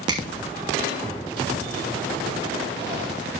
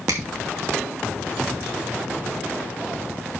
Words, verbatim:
(no speech)